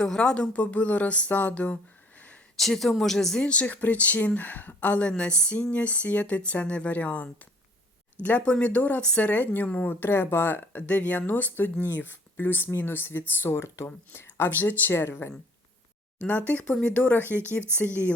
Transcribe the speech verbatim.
то градом побило розсаду, чи то, може, з інших причин, але насіння сіяти – це не варіант. Для помідора в середньому треба дев'яносто днів, плюс-мінус від сорту, а вже червень. На тих помідорах, які вціліли,